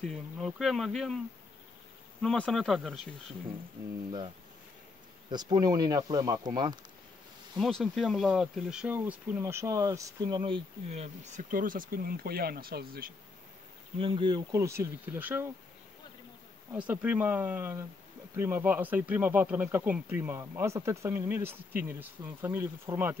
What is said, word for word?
Noi creăm, avem numai sănătate, dar și... Da. Spune unde ne aflăm acum? Noi suntem la Teleșeu, spunem așa, spun la noi, sectorul ăsta spune în Poiana, așa se zice. Lângă Ocolul Silvic Teleșeu. Asta prima, prima, asta e prima vatră, că acum prima. Asta toate familiile mele sunt tineri, sunt familii formate.